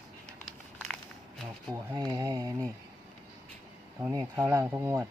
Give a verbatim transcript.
เราปูให้ให้นี่ตรงนี้เข้าล่างทุกงวด